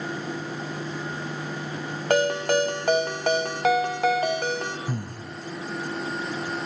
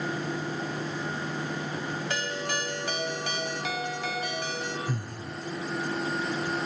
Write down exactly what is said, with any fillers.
(no speech)